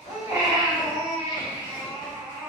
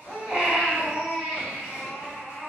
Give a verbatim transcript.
(no speech)